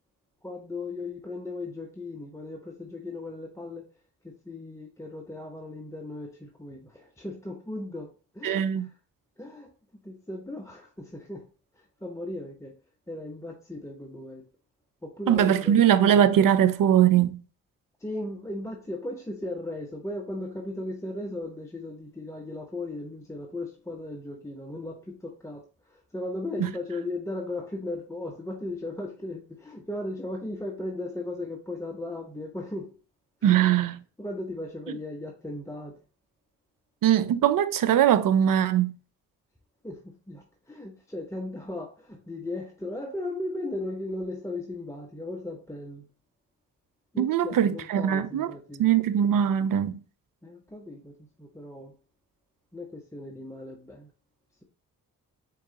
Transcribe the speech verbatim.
Quando io gli prendevo i giochini, quando io ho preso il giochino con le palle che, si, che roteavano all'interno del circuito, a un certo punto Eh, ti sembrò fa morire perché era impazzito in quel momento. Oppure Vabbè, perché lui quando la voleva tirare fuori. si impazzito, poi ci si è arreso, poi quando ho capito che si è arreso ho deciso di tirargliela fuori e lui si era pure sfumato del giochino, non l'ha più toccato. Secondo me gli faceva diventare ancora più nervoso, infatti diceva perché, io diceva ma chi gli fai prendere queste cose che poi si arrabbia, e poi quando ti faceva gli, gli attentati. Mm, con me ce l'aveva con me. Cioè ti andava di dietro, eh, però probabilmente non, gli- non le stavi simpatica, forse a pelle. Io Ma infatti non perché? stavo No, simpatica. niente di male. Eh, ho capito, sì, sì, però non è questione di male e bene. Sì.